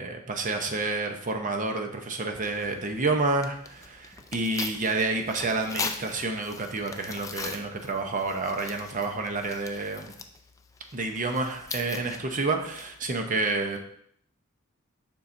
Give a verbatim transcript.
Eh, pasé a ser formador de profesores de, de idiomas y ya de ahí pasé a la administración educativa, que es en lo que, en lo que trabajo ahora. Ahora ya no trabajo en el área de, de idiomas eh, en exclusiva, sino que